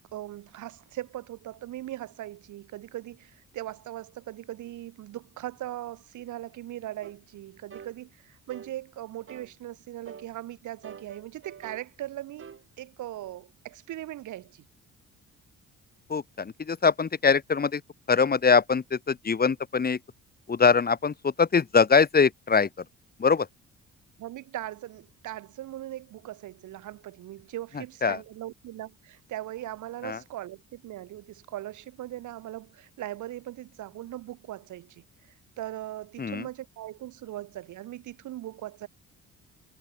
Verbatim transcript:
अं, हास्यपद होतं, तर मी मी हसायची. कधी-कधी ते वाचता-वाचता कधी-कधी दुःखाचा सीन आला, की मी रडायची. कधी-कधी म्हणजे एक अ, मोटिव्हेशनल सीन आला, की हां, मी त्या जागी आहे. म्हणजे ते कॅरेक्टरला मी एक एक्सपेरिमेंट घ्यायची. खूप छान, की जसं आपण ते कॅरेक्टरमध्ये खरं मध्ये आपण त्याचं जिवंतपणे एक उदाहरण आपण स्वतः ते जगायचं एक ट्राय करतो. बरोबर? मग मी टार्झन टार्झन म्हणून एक बुक असायचं लहानपणी. मी जेव्हा पाचव्या अच्छा. स्टँडर्डला होती ना, त्यावेळी आम्हाला ना हां. स्कॉलरशिप मिळाली होती. स्कॉलरशिपमध्ये ना आम्हाला लायब्ररीमध्ये जाऊन ना बुक वाचायची. तर अ, तिथून हं. माझ्या शाळेतून सुरुवात झाली आणि मी तिथून बुक वाचायची.